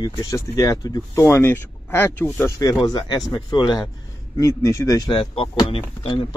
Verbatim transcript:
és ezt így el tudjuk tolni, és hátsó utas fér hozzá, ezt meg föl lehet nyitni, és ide is lehet pakolni.